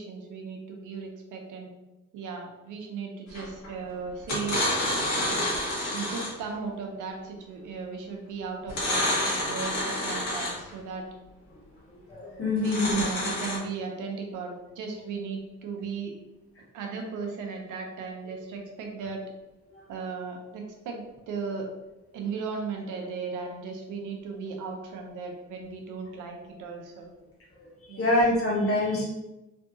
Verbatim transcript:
conversations we need to give respect, and yeah, we should need to just uh, say just come out of that situation. Uh, we should be out of that situation sometimes, so that we uh, we can be authentic, or just we need to be other person at that time. Just respect that, uh, respect the environment are there, and just we need to be out from that when we don't like it also. Yeah. Yeah, and sometimes